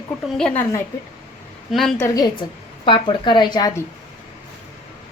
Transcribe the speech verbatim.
कुटून घेणार नाही पीठ, नंतर घ्यायचं पापड करायच्या आधी.